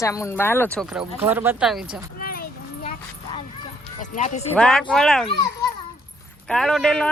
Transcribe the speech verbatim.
ચામુન હાલો છોકરાઓ ઘર બતાવી જાઓ. વાક વળાવ કાળો ડેલો